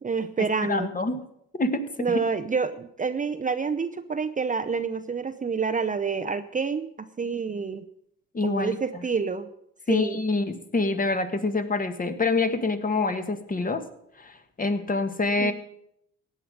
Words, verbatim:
esperando. Esperando. No, Sí. yo, a mí me habían dicho por ahí que la, la animación era similar a la de Arcane, así como de ese Igualita. estilo. Sí, Sí, sí, de verdad que sí se parece. Pero mira que tiene como varios estilos. Entonces, sí.